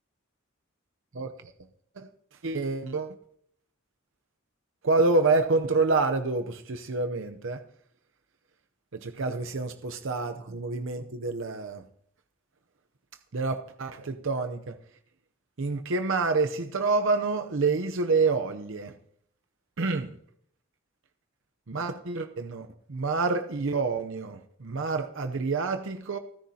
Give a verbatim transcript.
Ok. Chiedo, quando vai a controllare dopo, successivamente, eh, c'è il caso che siano spostati i movimenti del- della placca tettonica, in che mare si trovano le isole Eolie? Mar Tirreno, Mar Ionio, Mar Adriatico